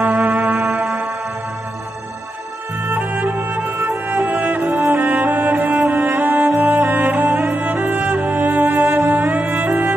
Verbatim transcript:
(no speech)